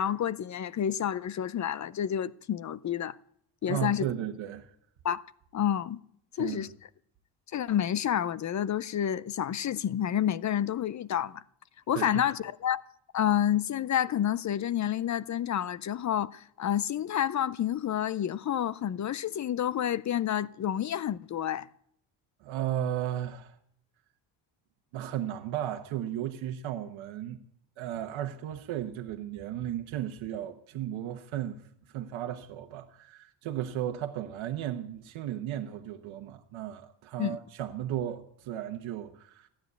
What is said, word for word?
然后过几年也可以笑着说出来了，这就挺牛逼的，也算是、哦、对对对吧？嗯，确实是、嗯、这个没事儿，我觉得都是小事情，反正每个人都会遇到嘛。我反倒觉得嗯、呃，现在可能随着年龄的增长了之后，呃，心态放平和以后，很多事情都会变得容易很多。哎，呃，那很难吧？就尤其像我们呃二十多岁的这个年龄，正是要拼搏奋奋发的时候吧。这个时候他本来念心里的念头就多嘛，那他嗯想得多，自然就